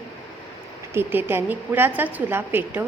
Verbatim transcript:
तिथे त्यांनी कुडाचा चुला पेटवला.